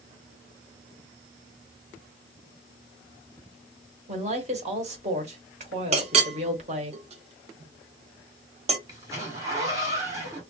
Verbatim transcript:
When life is all sport, toil is the real play.